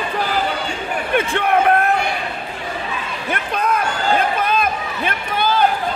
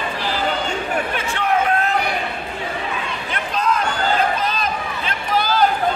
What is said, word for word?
Good job, man! Hip hop! Hip hop! Hip hop!